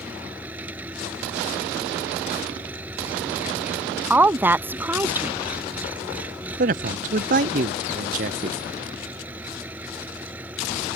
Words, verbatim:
All that surprised me. But if I'm to invite you, Jeffrey.